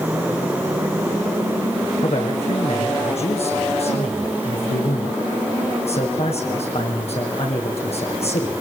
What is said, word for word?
Productivity reduces surpluses by themselves unable to sell city.